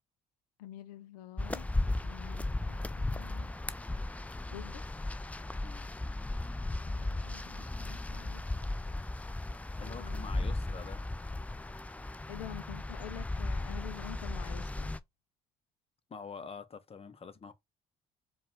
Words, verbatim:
امیر الظلام. خلاص مع يسرا ده. ايه ده، انا كنت قايله لك امير الظلام كان مع يوسف. ما هو اه طب تمام خلاص، ما هو